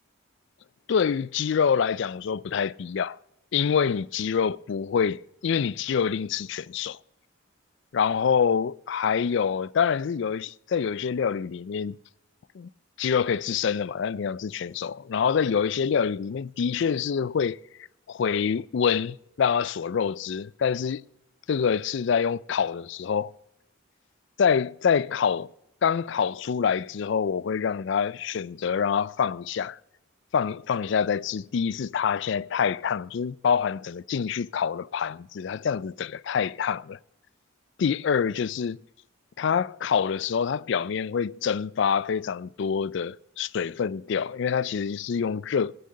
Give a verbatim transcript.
对于肌肉来讲，我说不太必要，因为你肌肉不会，因为你肌肉一定吃全熟。然后还有，当然是有一些在有一些料理里面，鸡肉可以吃生的嘛，但平常吃全熟。然后在有一些料理里面，的确是会回温让它锁肉汁，但是这个是在用烤的时候，在在烤刚烤出来之后，我会让它选择让它放一下，放放一下再吃。第一是它现在太烫，就是包含整个进去烤的盘子，它这样子整个太烫了。第二就是它烤的时候，它表面会蒸发非常多的水分掉，因为它其实是用热